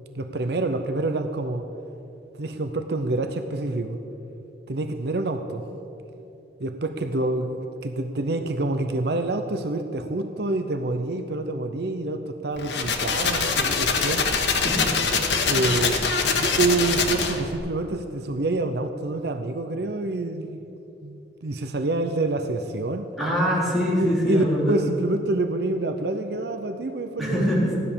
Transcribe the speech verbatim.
Los primeros, los primeros eran como, tenías que comprarte un garage específico, tenías que tener un auto, y después que, tu, que te, tenías que como que quemar el auto y subirte justo y te morías, pero no te morías y el auto estaba bien simplemente te subías a un auto de un amigo, creo, y, y se salía él de la sesión. Ah, sí, sí, sí. Y después simplemente le ponías una plata y quedaba para ti, pues.